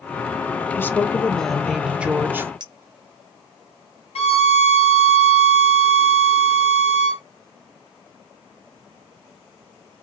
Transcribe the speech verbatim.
He spoke of a man named George